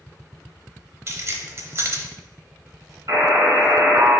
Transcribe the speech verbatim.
(no speech)